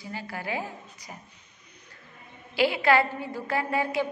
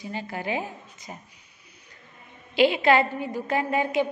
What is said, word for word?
ने करे छे। एक आदमी दुकानदार के